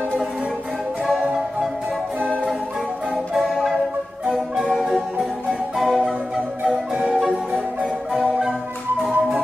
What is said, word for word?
(no speech)